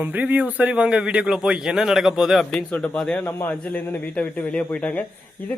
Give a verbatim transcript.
Review சரி வாங்க வீடியோக்குள்ள போய் என்ன நடக்க போகுது அப்படின்னு சொல்லிட்டு பார்த்தீங்கன்னா நம்ம அஞ்சலிருந்து வீட்டை விட்டு வெளியே போயிட்டாங்க. இது